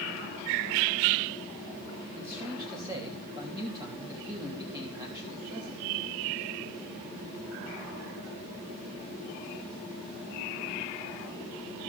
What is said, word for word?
It's strange to say, by noontime the feeling became actually pleasant.